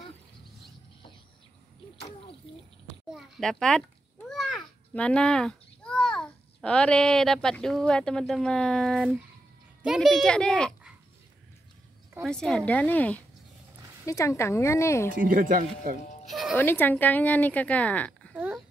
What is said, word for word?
Dapat? Mana? Ore, dapat dua teman-teman. Ini dipijak deh. Masih ada nih. Ini cangkangnya nih. Tinggal cangkang. Oh, ini cangkangnya nih kakak.